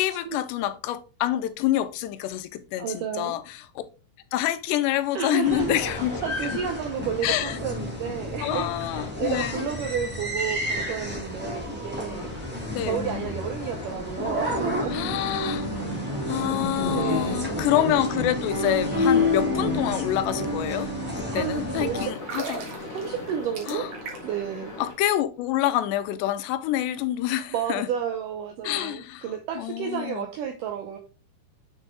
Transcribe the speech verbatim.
케이블카 돈 아깝 아 근데 돈이 없으니까 사실 그때는 진짜 맞아요. 어 약간 하이킹을 해보자 했는데 결국 한 두 시간 정도 걸리는 코스였는데 아, 제가 네. 블로그를 보고 방송했는데 이게 네. 겨울이 아니라 여름이었더라고요. 아 네. 그러면 그래도 이제 한 몇 분 동안 올라가신 거예요? 그때는 하이킹 하죠? 삼십 분 정도? 네. 아 꽤 올라갔네요. 그래도 한 사분의 일 정도는. 맞아요, 맞아요. 근데 딱 스키장에 어... 막혀 있더라고요.